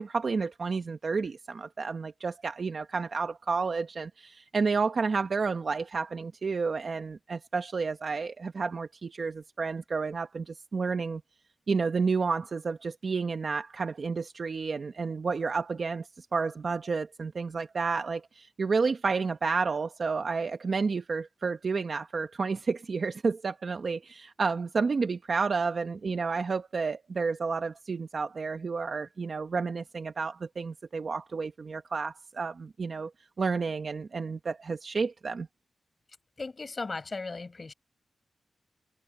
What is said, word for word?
probably in their twenties and thirties, some of them, like, just got, you know, kind of out of college, and and they all kind of have their own life happening too, and especially as I have had more teachers as friends growing up and just learning, you know, the nuances of just being in that kind of industry and and what you're up against as far as budgets and things like that. Like, you're really fighting a battle. So I, I commend you for for doing that for twenty-six years. It's definitely um, something to be proud of. And, you know, I hope that there's a lot of students out there who are, you know, reminiscing about the things that they walked away from your class, um, you know, learning and and that has shaped them. Thank you so much. I really appreciate it.